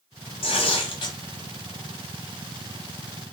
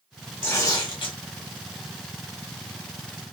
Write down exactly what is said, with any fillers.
(no speech)